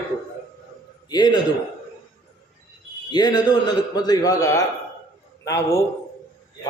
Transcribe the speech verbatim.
ಏನದು ಏನದು ಅನ್ನೋದಕ್ಕೆ ಮೊದಲು ಇವಾಗ ನಾವು